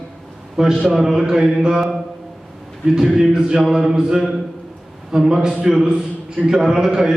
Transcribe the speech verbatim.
Başta Aralık ayında bitirdiğimiz canlarımızı anmak istiyoruz. Çünkü Aralık ayı